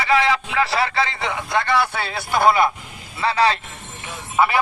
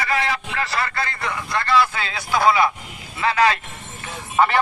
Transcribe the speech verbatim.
আপনার সরকারি জায়গা আছে স্থাপনা না নাই? আমি